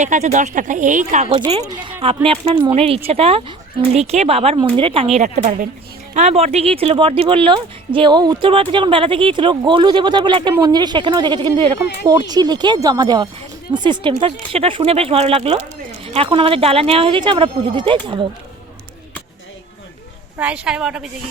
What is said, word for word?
লেখা আছে দশ টাকা। এই কাগজে আপনি আপনার মনের ইচ্ছাটা লিখে বাবার মন্দিরে টাঙিয়ে রাখতে পারবেন। আমার বর্দি গিয়েছিলো, বর্দি বললো যে ও উত্তর ভারতে যখন বেড়াতে গিয়েছিলো গোলু দেবতা বলে একটা মন্দিরে, সেখানেও দেখেছে কিন্তু এরকম পড়ছি লিখে জমা দেওয়ার সিস্টেম। তা সেটা শুনে বেশ ভালো লাগলো। এখন আমাদের ডালা নেওয়া হয়ে গেছে, আমরা পুজো দিতে যাবো। প্রায় সাড়ে বারোটা বেজে গিয়েছে।